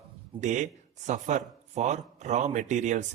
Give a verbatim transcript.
they suffer for raw materials.